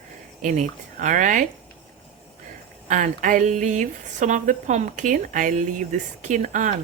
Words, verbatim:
in it. All right, and I leave some of the pumpkin, I leave the skin on